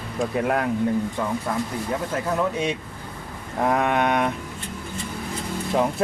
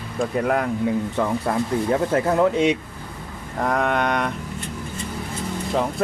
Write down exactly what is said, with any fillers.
ก็แกนล่างหนึ่งสองสามสี่เดี๋ยวไปใส่ข้างโน้นอีกอ่าสอง